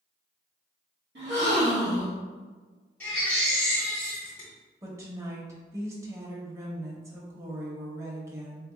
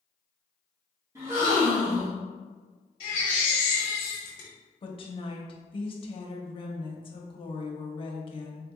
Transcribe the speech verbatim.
But tonight these tattered remnants of glory were red again.